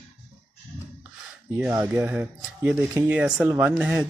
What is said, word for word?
ये आ गया है। ये देखें ये एस एल वन है